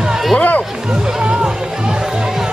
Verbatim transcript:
Wow.